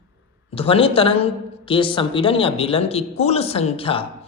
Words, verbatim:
ध्वनि तरंग के संपीड़न या विलन की कुल संख्या